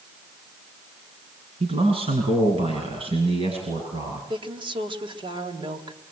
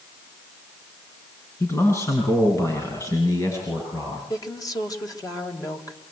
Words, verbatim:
He'd lost some gold by us in the escort draw. Thicken the sauce with flour and milk.